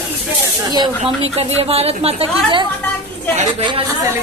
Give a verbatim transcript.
ये मम्मी कर रही है भारत माता की जय।